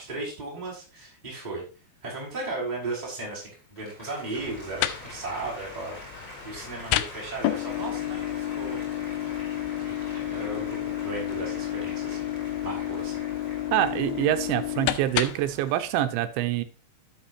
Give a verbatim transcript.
três turmas e foi. Aí foi muito legal, eu lembro dessa cena, assim, vendo com os amigos, era em sala, agora, e o cinema meio fechado, eu só, nossa, né, ficou... Eu lembro dessa experiência, assim, marcou, assim. Ah, e, e assim, a franquia dele cresceu bastante, né? Tem